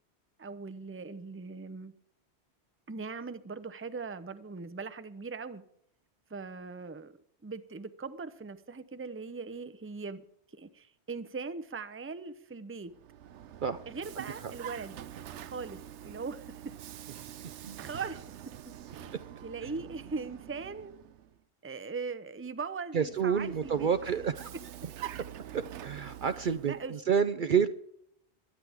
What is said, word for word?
أو ال ال آمم، إن هي عملت برضه حاجة برضه بالنسبة لها حاجة كبيرة أوي، ف بت بتكبّر في نَفْسها كده اللي هي إيه، هي ك إنسان فعّال في البيت، صح، غير عندِك بقى حق. الولد خالص، اللي هو خالص تلاقيه إنسان آآ، يبوّظ كسول، فعّال في البيت. متباطئ، عكس البنت، لأ إنسان غير